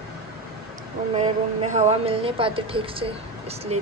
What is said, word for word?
और मेरे रूम में हवा मिल नहीं पाती ठीक से, इसलिए